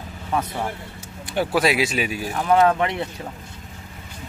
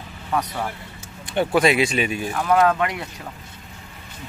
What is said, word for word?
পাঁচশো। কোথায় গেছিলে এদিকে? আমরা বাড়ি যাচ্ছিলাম।